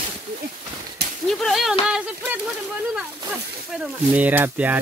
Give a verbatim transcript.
मेरा प्यार